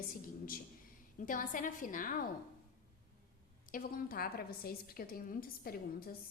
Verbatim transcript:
seguinte. Então, a cena final, eu vou contar pra vocês, porque eu tenho muitas perguntas